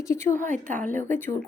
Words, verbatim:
কিছু হয় তাহলে ওকে জোর